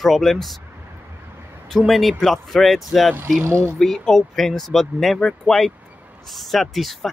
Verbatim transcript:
problems. Too many plot threads that the movie opens but never quite satisfies.